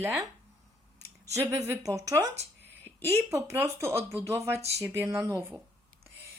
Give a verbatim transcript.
żeby wypocząć i po prostu odbudować siebie na nowo.